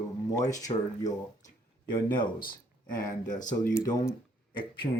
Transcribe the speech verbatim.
moisture your your nose, and uh, so you don't experience